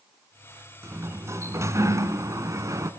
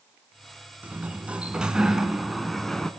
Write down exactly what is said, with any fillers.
(no speech)